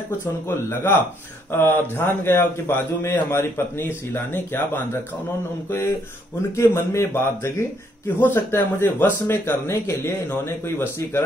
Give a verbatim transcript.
कुछ उनको लगा, ध्यान गया कि बाजू में हमारी पत्नी शीला ने क्या बांध रखा। उन्होंने उनको उनके मन में बात जगी कि हो सकता है मुझे वश में करने के लिए इन्होंने कोई वशीकरण